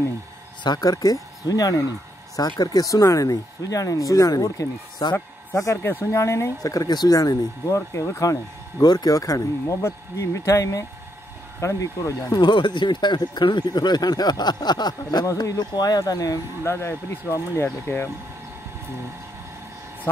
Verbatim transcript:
नहीं साकर के सुञाणे नहीं साकर के सुनाणे नहीं सुजाणे नहीं सुजाणे ओळखे नहीं साकर के सुञाणे नहीं साकर के सुजाणे नहीं गोर के वखाणे गोर के वखाणे मोहब्बत जी मिठाई में कणबी करो जाने मोहब्बत जी मिठाई में कणबी करो जाने એટલે માં શું ઈ લોકો આયા હતા ને દાદાએ પ્રીસવા માંડ્યા એટલે કે